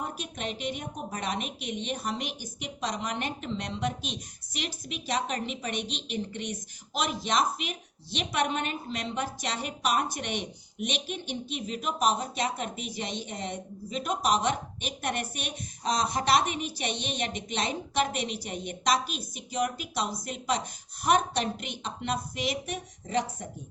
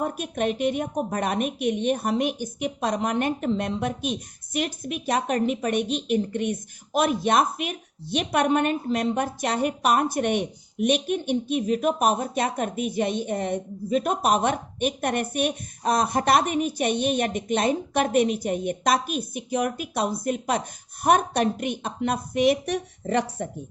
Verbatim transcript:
के क्राइटेरिया को बढ़ाने के लिए हमें इसके परमानेंट मेंबर की सीट्स भी क्या करनी पड़ेगी, इंक्रीज। और या फिर ये परमानेंट मेंबर चाहे पांच रहे लेकिन इनकी वीटो पावर क्या कर दी जाए, वीटो पावर एक तरह से आ, हटा देनी चाहिए या डिक्लाइन कर देनी चाहिए, ताकि सिक्योरिटी काउंसिल पर हर कंट्री अपना फेथ रख सके।